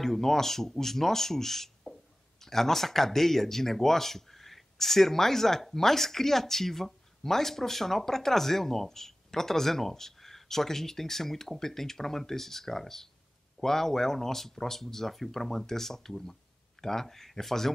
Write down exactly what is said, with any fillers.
nosso, os nossos, a nossa cadeia de negócio ser mais, mais criativa, mais profissional para trazer novos, para trazer novos. Só que a gente tem que ser muito competente para manter esses caras. Qual é o nosso próximo desafio para manter essa turma? Tá? É fazer